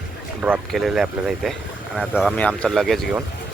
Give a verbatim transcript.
drop केलेलं आहे आपल्याला इथे आणि आता आम्ही आमचं लगेज घेऊन